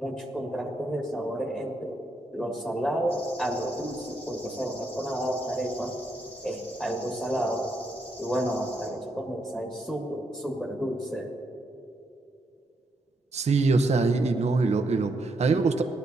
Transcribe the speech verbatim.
muchos contrastes de sabores entre lo salado a lo dulce, porque sabes, una empanada de arepa es algo salado, y bueno, la leche condensada es súper, súper dulce. Sí, o sea, y, y no, y lo, y lo, a mí me gusta.